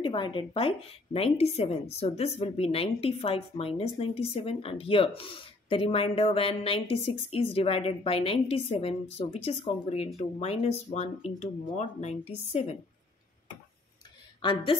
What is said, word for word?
divided by ninety-seven. So this will be ninety-five minus ninety-seven, and here the remainder when ninety-six is divided by ninety-seven, so which is congruent to minus one into mod ninety-seven. And this